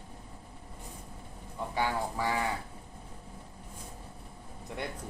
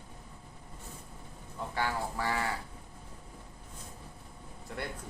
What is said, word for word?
เอากลางออกมาจะได้ผื